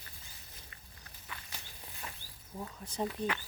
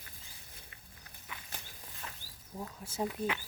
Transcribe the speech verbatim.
โอ้ขอซ้ำพี่